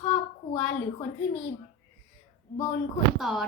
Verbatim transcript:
ครอบครัวหรือคนที่มีบุญคุณต่อ